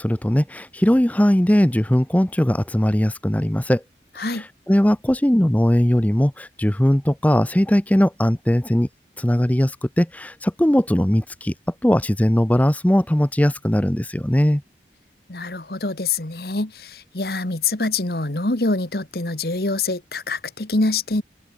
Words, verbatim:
するとね、広い範囲で受粉昆虫が集まりやすくなります。はい。これは個人の農園よりも受粉とか生態系の安定性につながりやすくて、作物の実つき、あとは自然のバランスも保ちやすくなるんですよね。なるほどですね。いやー、ミツバチの農業にとっての重要性、多角的な視点